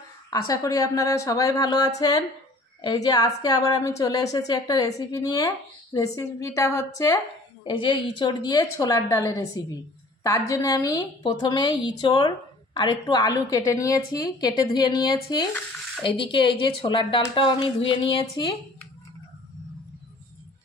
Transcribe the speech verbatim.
আশা করি আপনারা সবাই ভালো আছেন। এই যে আজকে আবার আমি চলে এসেছি একটা রেসিপি নিয়ে। রেসিপিটা হচ্ছে এই যে ইঁচড় দিয়ে ছোলার ডালের রেসিপি। তার জন্য আমি প্রথমে ইঁচড় আর একটু আলু কেটে নিয়েছি, কেটে ধুয়ে নিয়েছি। এইদিকে এই যে ছোলার ডালটাও আমি ধুয়ে নিয়েছি।